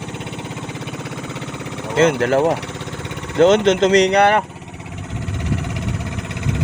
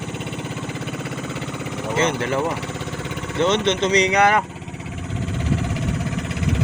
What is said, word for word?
Ayun, dalawa. Doon, doon tuminga na.